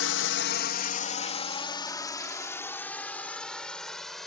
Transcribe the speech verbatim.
(no speech)